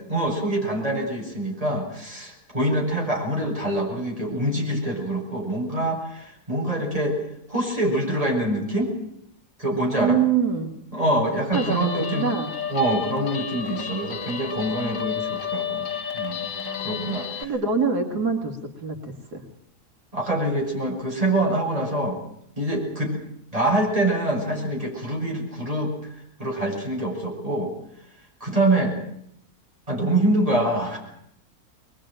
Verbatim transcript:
어, 속이 단단해져 있으니까 보이는 태가 아무래도 달라. 그리고 이렇게 움직일 때도 그렇고 뭔가 뭔가 이렇게 호수에 물 들어가 있는 느낌? 그거 뭔지 알아? 음. 어, 약간 그런 느낌. 어, 그런 느낌도 있어. 그래서 굉장히 건강해 보이고 좋더라고. 음, 그렇구나. 근데 너는 왜 그만뒀어, 필라테스? 아까도 얘기했지만 그 세 번 하고 나서 이제 그 나 할 때는 사실 이렇게 그룹이 그룹으로 가르치는 게 없었고 그 다음에 아, 너무 힘든 거야.